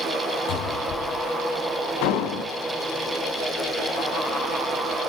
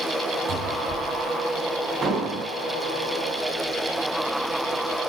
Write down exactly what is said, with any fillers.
(no speech)